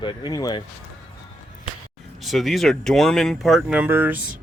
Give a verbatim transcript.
But anyway, so these are Dorman part numbers.